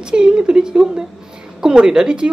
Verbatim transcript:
Cing itu dicium deh. Kok Murida dicium?